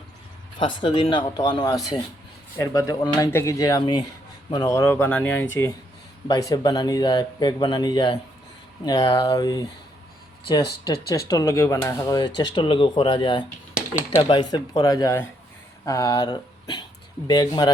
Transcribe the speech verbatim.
পাঁচটা দিন না কতখানো আছে এর বাদে অনলাইন থেকে যে আমি মনে করো বানানি আনছি বাইসেপ বানানি যায় পেক বানানি যায় ওই চেস্ট চেস্টর লগেও বানায় চেস্টর লগেও করা যায় একটা বাইসেপ করা যায় আর ব্যাগ মারা